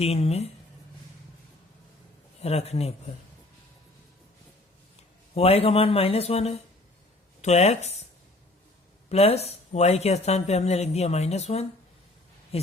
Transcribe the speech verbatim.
तीन में रखने पर y का मान माइनस वन है तो x प्लस y के स्थान पे हमने लिख दिया माइनस वन